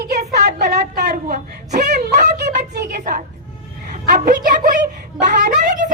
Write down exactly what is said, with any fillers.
के साथ बलात्कार हुआ, छह माह की बच्ची के साथ। अब भी क्या कोई बहाना है किसी